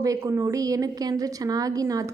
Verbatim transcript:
ಬೇಕು ನೋಡಿ. ಏನಕ್ಕೆ ಅಂದರೆ ಚೆನ್ನಾಗಿ ನಾದ್ಕೋಬೇಕು.